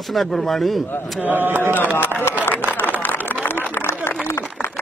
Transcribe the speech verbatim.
Gurbani